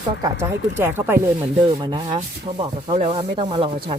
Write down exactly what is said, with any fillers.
ก็กะจะให้กุญแจเข้าไปเลยเหมือนเดิมนะคะเขาบอกกับเขาแล้วว่าไม่ต้องมารอฉัน